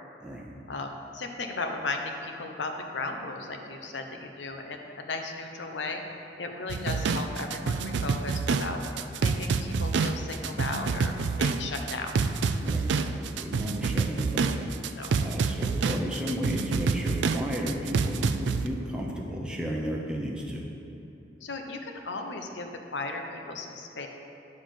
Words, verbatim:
Right. Um, same thing about reminding people about the ground rules like you said that you do in a nice neutral way. It really does help everyone refocus without making people feel singled out or being shut down. No. Uh, so what are some ways to make sure quieter people feel comfortable sharing their opinions too? So you can always give the quieter people some space.